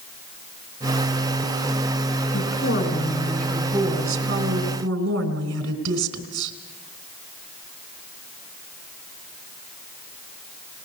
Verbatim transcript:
The poor woman and her boys followed forlornly at a distance.